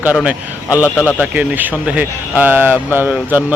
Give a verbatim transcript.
কারণে আল্লাহ তাআলা তাকে নিঃসন্দেহে জান্নাত